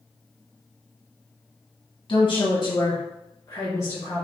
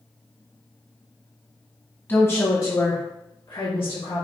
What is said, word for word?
Don't show it to her, cried Mister Crop.